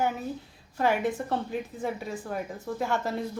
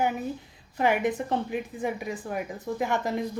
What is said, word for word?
आणि फ्रायडेचं कम्प्लीट तिचा ड्रेस वाटेल. सो ते हातानेच